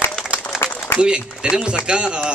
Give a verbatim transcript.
Muy bien, tenemos acá a